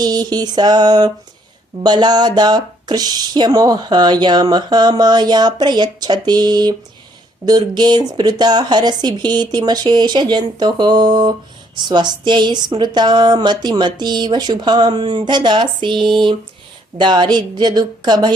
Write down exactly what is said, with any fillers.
सा बलादाकृष्य मोहाय महामाया प्रयच्छति दुर्गे स्मृता हरसि भीतिमशेषजन्तोः स्वस्त्यै स्मृता मतिमतीव शुभां ददासि दारिद्र्यदुःखभय